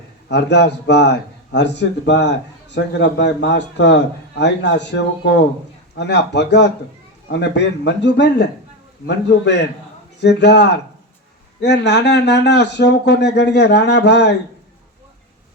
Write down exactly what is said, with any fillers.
હરદાસભાઈ, હર્ષિતભાઈ, Shankarbhai master, આઈના સેવકો અને આ ભગત અને બેન મંજુબેન ને મંજુબેન, સિદ્ધાર્થ, એ નાના નાના સેવકોને ગણીએ, રાણાભાઈ,